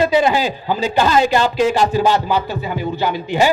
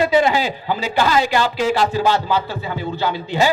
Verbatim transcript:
देते रहे। हमने कहा है कि आपके एक आशीर्वाद मात्र से हमें ऊर्जा मिलती है।